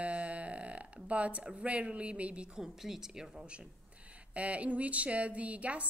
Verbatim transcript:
but rarely maybe complete erosion, uh, in which uh, the gas